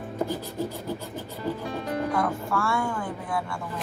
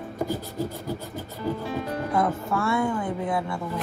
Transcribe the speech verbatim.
Oh, finally we got another one.